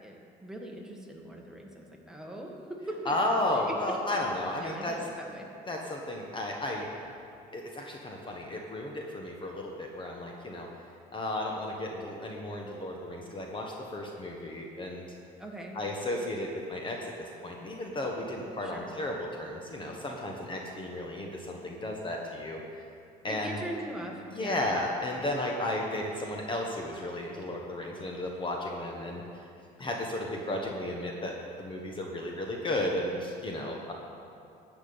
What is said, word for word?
really interested in Lord of the Rings. I was like, "Oh." Oh, well, I don't know. I mean, Yeah, that's that way. that's something I, I it- it's actually kind of funny. It ruined it for me for a little bit, where I'm like, you know, uh, I don't want to get into, any more into Lord of the Rings because I watched the first movie and I Okay. associate it with my ex at this point. Even though we didn't part on Sure. terrible terms, you know, sometimes an ex being really into something does that to you. It it And turns you off. Yeah. yeah, and then I, I dated someone else who was really into Lord of the Rings and ended up watching them and had to sort of begrudgingly admit that the movies are really, really good. And, you know, uh,